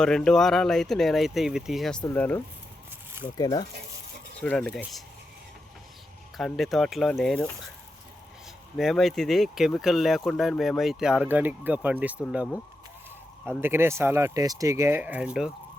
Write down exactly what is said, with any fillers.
రెండు వారాలు అయితే నేనైతే ఇవి తీసేస్తున్నాను. ఓకేనా, చూడండి గైస్, కంది తోటలో నేను మేమైతే ఇది కెమికల్ లేకుండా మేమైతే ఆర్గానిక్గా పండిస్తున్నాము. అందుకనే చాలా టేస్టీగా అండ్